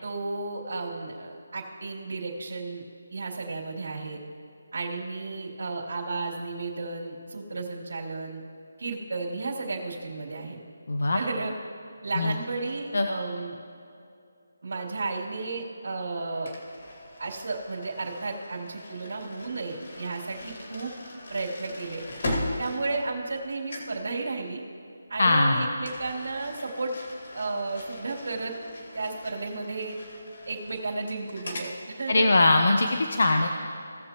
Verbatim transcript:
तो अं, acting, direction ह्या सगळ्यामध्ये आहे आणि मी अ, आवाज, निवेदन, सूत्रसंचालन, कीर्तन ह्या सगळ्या गोष्टींमध्ये आहे. वाह! तर लहानपणी मस्त. अं, माझ्या आईने अ, असं म्हणजे अर्थात आमची तुलना होऊ नये ह्यासाठी खूप प्रयत्न केले. त्यामुळे आमच्यात नेहमी स्पर्धाही राहिली आणि आम्ही हां. एकमेकांना सपोर्ट अ, सुद्धा करत त्या स्पर्धेमध्ये एकमेकांना जिंकू दिलं. अरे वाह! म्हणजे किती छान.